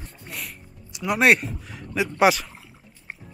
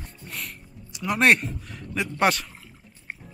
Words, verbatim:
No niin, nyt pas